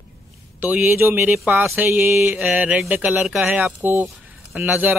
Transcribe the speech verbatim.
तो ये जो मेरे पास है ये रेड कलर का है, आपको नज़र